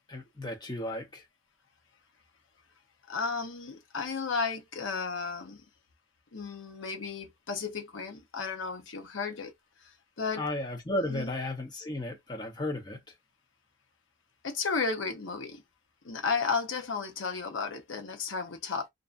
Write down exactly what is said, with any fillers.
that you like? Um, I like um, mm, maybe Pacific Rim. I don't know if you heard it, but Oh yeah, I've heard of it. I mm, haven't seen it, but I've heard of it. it's a really great movie. I, I'll definitely tell you about it the next time we talk.